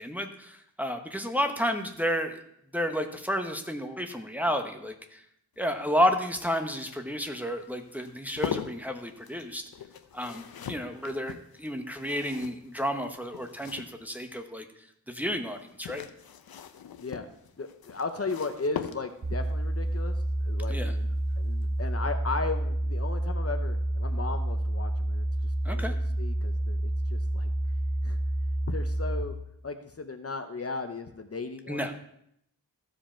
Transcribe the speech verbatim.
in with, uh, because a lot of times they're they're like the furthest thing away from reality. Like, yeah, a lot of these times these producers are like the, these shows are being heavily produced, um, you know, where they're even creating drama for the, or tension for the sake of like the viewing audience, right? Yeah, I'll tell you what is like definitely ridiculous. Like, yeah. And, and I, I, the only time I've ever, my mom loves to watch them, and it's just okay to see because it's just like they're so, like you said, they're not reality. Is the dating one? No.